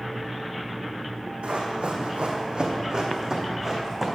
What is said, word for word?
(no speech)